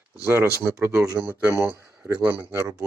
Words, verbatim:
Зараз ми продовжуємо тему регламентної роботи